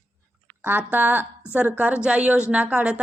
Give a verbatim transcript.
आता सरकार ज्या योजना काढत